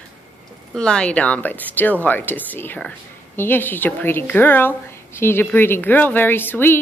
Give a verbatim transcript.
Light on, but still hard to see her. Yeah, she's a pretty girl. She's a pretty girl, very sweet.